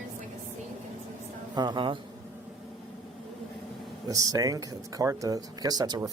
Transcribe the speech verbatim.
There's like a sink and some stuff. Uh-huh. The sink, the cart, the, I guess that's a